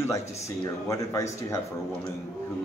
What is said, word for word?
you like to see, or what advice do you have for a woman who